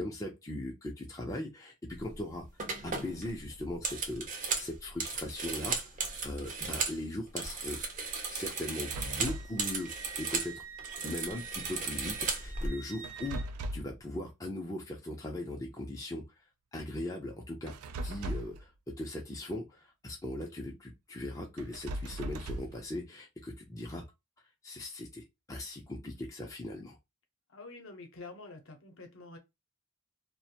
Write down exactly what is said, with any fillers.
comme ça que tu, que tu travailles. Et puis quand tu auras apaisé justement cette, cette frustration-là, euh, bah, les jours passeront certainement beaucoup mieux et peut-être même un petit peu plus vite. Et le jour où tu vas pouvoir à nouveau faire ton travail dans des conditions agréables, en tout cas qui euh, te satisfont, à ce moment-là, tu, tu, tu verras que les sept huit semaines seront passées et que tu te diras, c'était pas si compliqué que ça finalement. Ah oui, non, mais clairement, là, tu as complètement